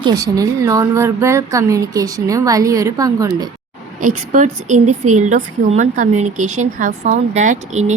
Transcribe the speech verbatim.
കമ്മ്യൂണിക്കേഷനിൽ non verbal കമ്മ്യൂണിക്കേഷന് വലിയൊരു പങ്കുണ്ട്. Experts in the field of human communication have found that in a